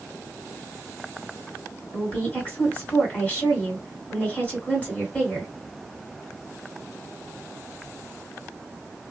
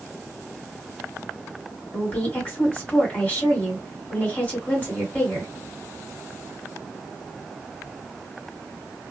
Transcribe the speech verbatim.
It will be excellent sport, I assure you, when they catch a glimpse of your figure.